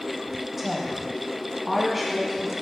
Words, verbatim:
ten. Irish